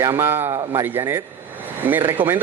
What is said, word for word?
Se llama Marijanet. Me recomiendo